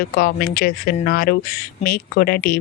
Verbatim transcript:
Comment చేస్తున్నారు. మీకు కూడా టీవీ